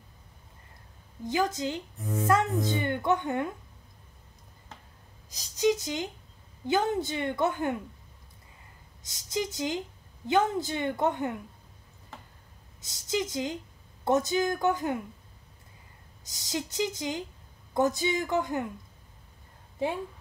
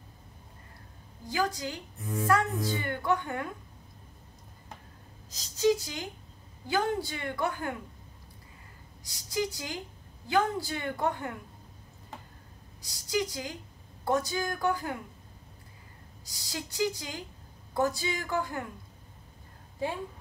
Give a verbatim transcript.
よじさんじゅうごふん、しちじよんじゅうごふん、しちじよんじゅうごふん、しちじごじゅうごふん、しちじごじゅうごふん。Then